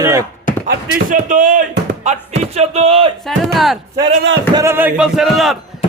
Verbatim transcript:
আটত্রিশশো দুই আটত্রিশশো দুই চার হাজার চার হাজার চার হাজার ইকবাল চার হাজার